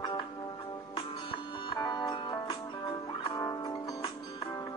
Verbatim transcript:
(no speech)